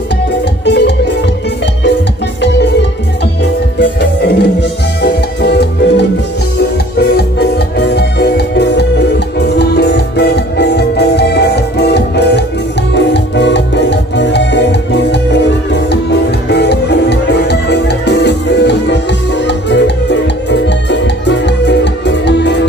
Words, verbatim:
(no speech)